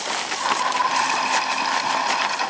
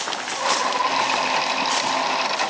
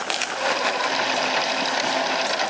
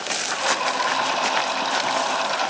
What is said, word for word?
(no speech)